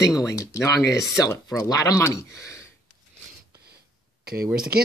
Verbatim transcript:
ding-a-ling. Now I'm going to sell it for a lot of money. Okay, where's the candy?